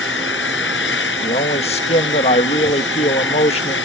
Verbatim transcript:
The only skin that I really feel emotional